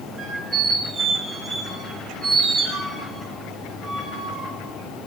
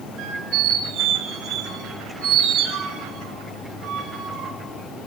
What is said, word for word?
(no speech)